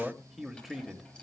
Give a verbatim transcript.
He retreated.